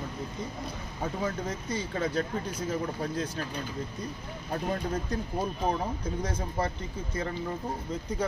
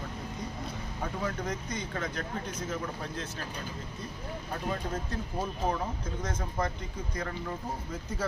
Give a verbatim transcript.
వ్యక్తి, అటువంటి వ్యక్తి ఇక్కడ జెడ్పీటీసీగా కూడా పనిచేసినటువంటి వ్యక్తి, అటువంటి వ్యక్తిని కోల్పోవడం తెలుగుదేశం పార్టీకి తీరని లోటు. వ్యక్తిగత